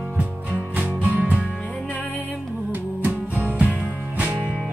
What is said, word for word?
(no speech)